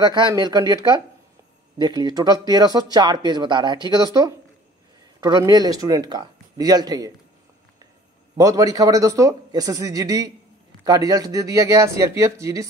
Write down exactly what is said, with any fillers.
रखा है male candidate का, देख लीजिए टोटल तेरह सौ चार पेज बता रहा है। ठीक है दोस्तों, टोटल मेल स्टूडेंट का रिजल्ट है ये। बहुत बड़ी खबर है दोस्तों, एसएससी जीडी का रिजल्ट दे दिया गया है, सीआरपीएफ जीडी